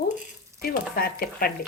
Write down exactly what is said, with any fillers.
ఉప్పు ఒకసారి తిప్పండి.